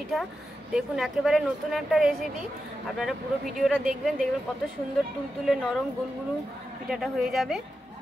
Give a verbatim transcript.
পিঠা দেখুন একেবারে নতুন একটা রেসিপি, আপনারা পুরো ভিডিওটা দেখবেন, দেখবেন কত সুন্দর তুলতুলে নরম গুলগুলু পিঠাটা হয়ে যাবে।